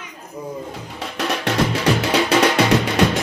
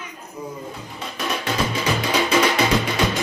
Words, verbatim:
(no speech)